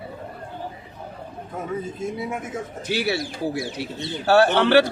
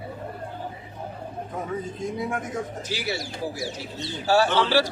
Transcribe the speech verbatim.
ਤੁਹਾਨੂੰ ਯਕੀਨ ਨਹੀਂ ਇਹਨਾਂ ਦੀ ਗੱਲ? ਠੀਕ ਹੈ ਜੀ, ਹੋ ਗਿਆ, ਠੀਕ ਹੈ। ਅੰਮ੍ਰਿਤ